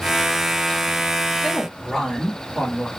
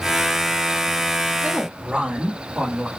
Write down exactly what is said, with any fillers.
I don't run on what